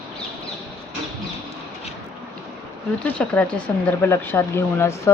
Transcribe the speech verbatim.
ऋतुचक्राचे संदर्भ लक्षात घेऊनच